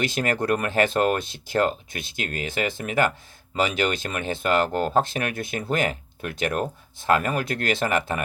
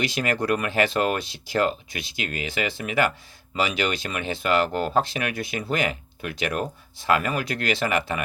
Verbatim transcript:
의심의 구름을 해소시켜 주시기 위해서였습니다. 먼저 의심을 해소하고 확신을 주신 후에 둘째로 사명을 주기 위해서 나타나셨습니다.